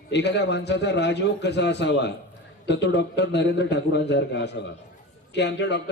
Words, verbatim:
एखाद्या माणसाचा राजयोग कसा असावा तर तो डॉक्टर नरेंद्र ठाकूरांसारखा असावा की आमच्या डॉक्टर